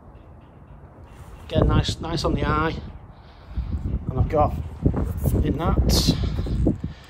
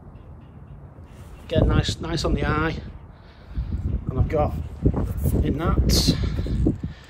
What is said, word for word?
Again, nice, nice on the eye. And I've got in that